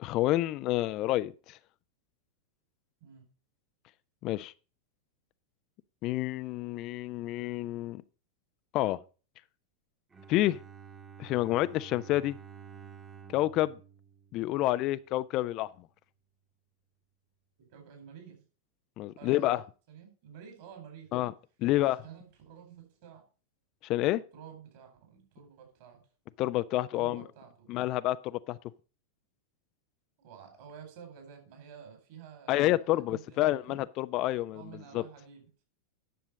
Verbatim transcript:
اخوين آه رايت. مم. ماشي. مين مين مين اه فيه في مجموعتنا الشمسية دي كوكب بيقولوا عليه كوكب الأحمر. كوكب المريخ. ليه ثانية بقى؟ ثانية المريخ اه المريخ اه ليه بقى؟ عشان التراب بتاعه. عشان ايه؟ التراب بتاعه التربة بتاعته. التربة بتاعته التربة اه بتاعته كده. مالها بقى التربة بتاعته؟ وع- هو هي بسبب غازات، ما هي اي هي فيها التربة، بس فعلا مالها رطوبة التربة، ايوه اه منها بالظبط. حديد.